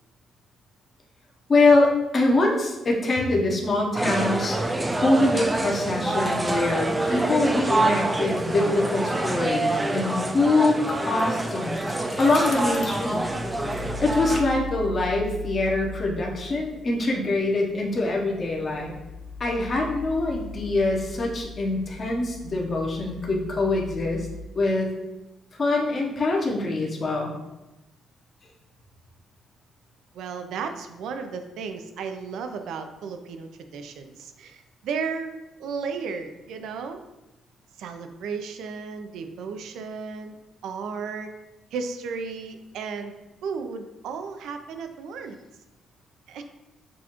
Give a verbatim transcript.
Well, I once attended a small town's Holy Week procession where people reenacted biblical stories in full costume along the main street. It was like a live theater production integrated into everyday life. I had no idea such intense devotion could coexist with fun and pageantry as well. Well, that's one of the things I love about Filipino traditions. They're layered, you know? Celebration, devotion, art, history, and food all happen at once.